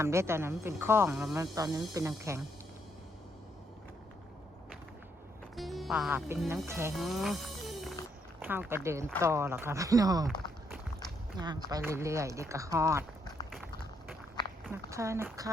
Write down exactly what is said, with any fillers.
ทำได้ตอนนั้นมันเป็นคลองแล้วมันตอนนี้มันเป็นน้ำแข็งป่าเป็นน้ำแข็งเข้าก็เดินต่อหรอครับพี่น้องย่างไปเรื่อยๆเดี๋ยวก็ฮอดนะคะนะคะ